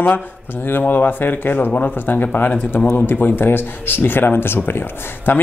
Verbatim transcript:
pues en cierto modo va a hacer que los bonos pues tengan que pagar en cierto modo un tipo de interés ligeramente superior. También